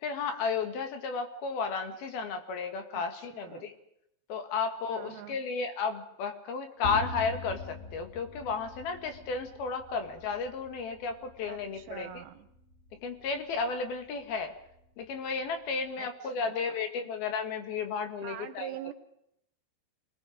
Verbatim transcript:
फिर हाँ, अयोध्या से जब आपको वाराणसी जाना पड़ेगा, काशी अच्छा। नगरी, तो आप हाँ उसके हाँ। लिए आप कोई कार हायर कर सकते हो, क्योंकि वहां से ना डिस्टेंस थोड़ा कम है, ज्यादा दूर नहीं है कि आपको ट्रेन लेनी अच्छा। पड़ेगी। लेकिन ट्रेन की अवेलेबिलिटी है, लेकिन वही है ना, ट्रेन में आपको अच्छा ज्यादा अच्छा। वेटिंग वगैरह में भीड़ भाड़ होने की हाँ, ट्रेन चांसेस।